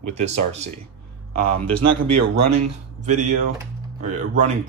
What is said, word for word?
with this R C. Um, there's not going to be a running video or a running